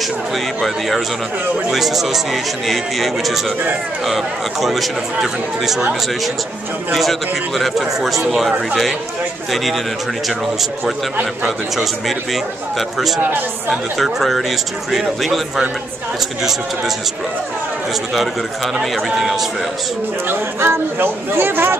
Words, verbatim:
plea by the Arizona Police Association, the A P A, which is a, a, a coalition of different police organizations. These are the people that have to enforce the law every day. They need an Attorney General who will support them, and I'm proud they've chosen me to be that person. And the third priority is to create a legal environment that's conducive to business growth, because without a good economy, everything else fails. Um, you've had